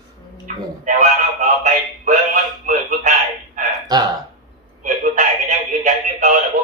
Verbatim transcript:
แต่ว่าเราเอาไปเบิ้งมันมือสุดท้ายอ่ามือสุดท้ายก็ยังยืนยันคือเก่าแล้ว